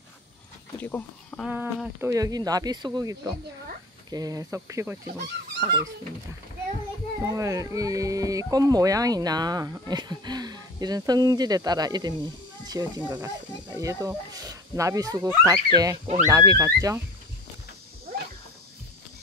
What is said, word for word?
그리고 아, 또 여기 나비 수국이 또 계속 피고 지금 하고 있습니다. 정말 이 꽃 모양이나 이런 성질에 따라 이름이 지어진 것 같습니다. 얘도 나비 수국답게 꼭 나비 같죠?